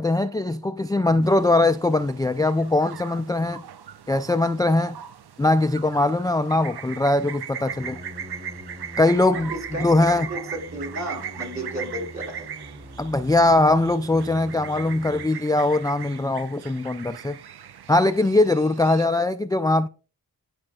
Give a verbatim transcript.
हैं कि इसको किसी मंत्रों द्वारा इसको बंद किया गया। वो कौन से मंत्र हैं, कैसे मंत्र हैं, ना किसी को मालूम है और ना वो खुल रहा है जो कुछ पता चले। कई लोग जो हैं अब भैया हम लोग सोच रहे हैं क्या मालूम कर भी लिया हो, ना मिल रहा हो कुछ इनको अंदर से। हाँ लेकिन ये जरूर कहा जा रहा है कि जो वहाँ